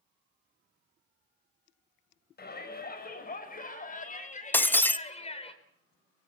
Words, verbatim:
(no speech)